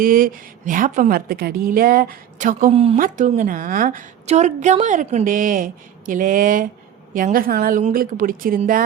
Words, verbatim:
வேப்ப மரத்துக்கு அடியில் சொக்கமாக தூங்கினா சொர்க்கமாக இருக்குண்டே. இல்லை எங்கே சாணால் உங்களுக்கு பிடிச்சிருந்தா